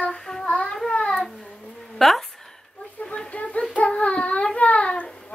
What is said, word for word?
Was?